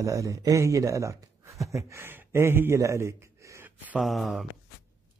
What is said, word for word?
لإلي، ايه هي لإلك؟ ايه هي لإلك؟ ف